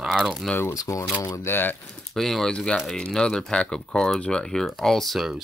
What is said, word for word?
I don't know what's going on with that. But anyways, we got another pack of cards right here also.